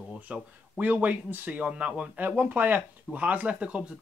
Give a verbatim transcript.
So we'll wait and see on that one. Uh, one player who has left the club